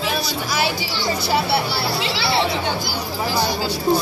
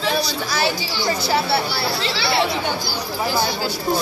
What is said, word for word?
I do for chef at my